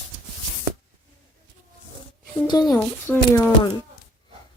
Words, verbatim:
신전이 없으면